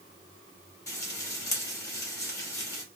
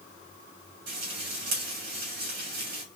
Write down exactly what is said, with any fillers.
(no speech)